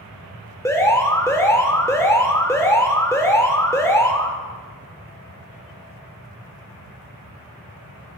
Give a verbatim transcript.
(no speech)